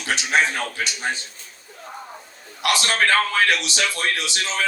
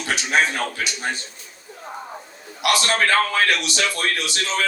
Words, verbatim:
Patronize now, patronize you. Also, come down when they will sell for you, they will say, no,